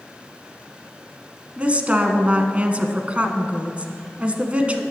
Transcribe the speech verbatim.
This style will not answer for cotton goods, as the